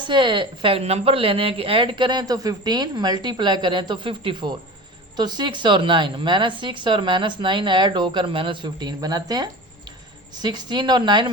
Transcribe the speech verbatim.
से नंबर लेने हैं कि ऐड करें तो फिफ्टीन, मल्टीप्लाई करें तो फिफ्टी फोर। तो सिक्स और नाइन, माइनस सिक्स और माइनस नाइन ऐड होकर माइनस फिफ्टीन बनाते हैं। सिक्सटीन और नाइन